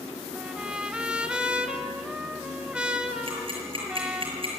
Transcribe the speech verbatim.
(no speech)